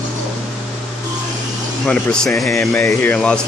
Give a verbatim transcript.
one hundred percent handmade here in Las Vegas.